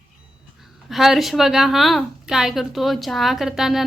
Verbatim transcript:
हर्ष बघा हा काय करतो, चहा करताना